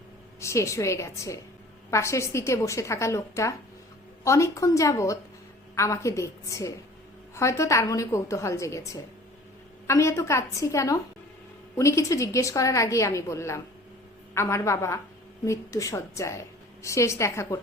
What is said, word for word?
শেষ হয়ে গেছে। পাশের সিটে বসে থাকা লোকটা অনেকক্ষণ যাবৎ আমাকে দেখছে, হয়তো তার মনে কৌতূহল জেগেছে। আমি এত কাঁদছি কেন? উনি কিছু জিজ্ঞেস করার আগেই আমি বললাম, আমার বাবা মৃত্যু শয্যায়, শেষ দেখা করতে